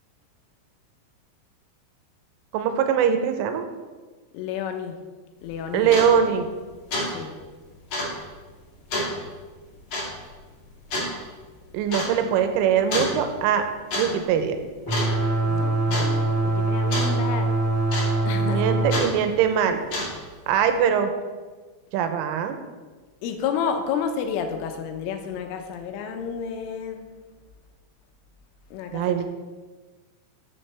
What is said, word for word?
¿Cómo fue que me dijiste que se llama? Leonie. Leonie. Leonie. No se le puede creer mucho a Wikipedia. Miente y miente mal. Ay, pero ya va. ¿Y cómo, cómo sería tu casa? ¿Tendrías una casa grande? Una casa... Ay.